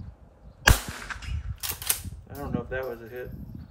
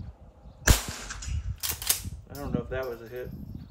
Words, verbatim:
I don't know if that was a hit.